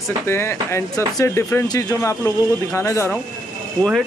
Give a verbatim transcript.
सकते हैं। एंड सबसे डिफरेंट चीज़ जो मैं आप लोगों को दिखाने जा रहा हूँ वो है